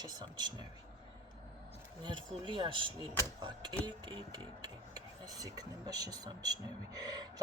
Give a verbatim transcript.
შესამჩნევი. ნერვული აშლილობა. კი, კი, კი, კი. ეს იქნება შესამჩნევი.